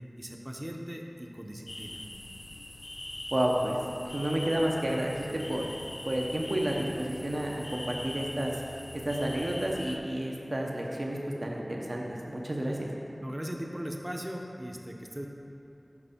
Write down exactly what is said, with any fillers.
y ser paciente y con disciplina. Wow, pues no me queda más que agradecerte por, por el tiempo y la disposición a, a compartir estas, estas anécdotas y, y estas lecciones pues tan interesantes. Muchas gracias. No, gracias a ti por el espacio y este, que estés